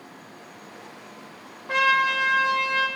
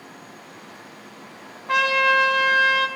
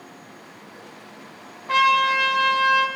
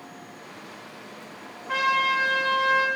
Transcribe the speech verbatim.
(no speech)